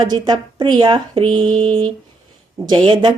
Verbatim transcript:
जितप्रिया ह्री जय